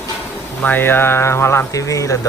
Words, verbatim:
Mai uh, Hoa Lam ti vi lần đầu